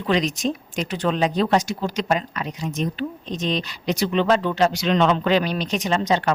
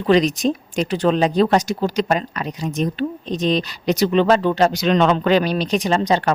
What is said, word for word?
করে দিচ্ছি। তো একটু জল লাগিয়েও কাজটি করতে পারেন। আর এখানে যেহেতু এই যে লেচিগুলো বা ডোটা বেশি নরম করে আমি মেখেছিলাম, যার